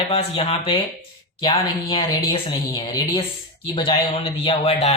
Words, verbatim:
पास यहाँ पे क्या नहीं है, रेडियस नहीं है। रेडियस की बजाय उन्होंने दिया हुआ है